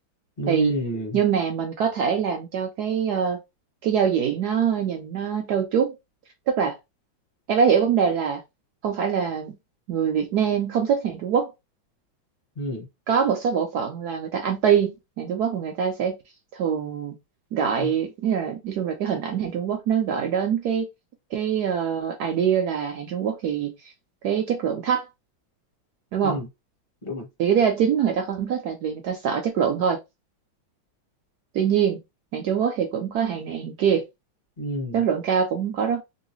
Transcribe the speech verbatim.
Thì Ừm. nhưng mà mình có thể làm cho cái, ơ, cái giao diện nó nhìn nó trau chuốt. Tức là em phải hiểu vấn đề là không phải là người Việt Nam không thích hàng Trung Quốc. Ừm. Có một số bộ phận là người ta anti hàng Trung Quốc và người ta sẽ thường gọi nghĩa là nói chung là cái hình ảnh hàng Trung Quốc nó gợi đến cái cái, ơ, idea là hàng Trung Quốc thì cái chất lượng thấp. Đúng hông? Ừm, đúng rồi. Thì cái lý do chính mà người ta không thích là vì người ta sợ chất lượng thôi. Tuy nhiên, hàng Trung Quốc thì cũng có hàng này hàng kia, chất Ừm. lượng cao cũng có đó.